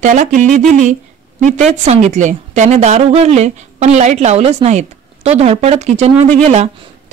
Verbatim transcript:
त्याला किल्ली दिली, मी तेच सांगितले. त्याने दार उघडले पण लाईट लावलेच नाहीत. तो धडपडत किचनमध्ये गेला